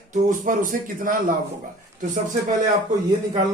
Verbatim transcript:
तो उस पर उसे कितना लाभ होगा। तो सबसे पहले आपको ये निकालना